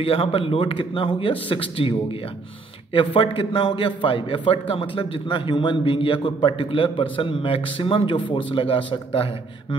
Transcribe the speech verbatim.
तो यहाँ पर लोड कितना हो गया, सिक्सटी हो गया। एफर्ट कितना हो गया, फाइव। एफर्ट का मतलब जितना ह्यूमन बीइंग या कोई पर्टिकुलर पर्सन मैक्सिमम जो फोर्स लगा सकता है,